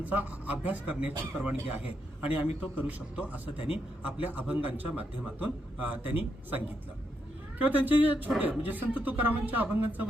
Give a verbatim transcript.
अभ्यास करण्याची परवानगी आहे आणि आम्ही तो करू शकतो असं त्यांनी आपल्या अभंगांच्या माध्यमातून त्यांनी सांगितलं. किंवा त्यांचे छोटे म्हणजे संत तुकारामांच्या अभंगांचं